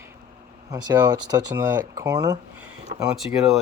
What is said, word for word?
I see how it's touching that corner, and once you get it like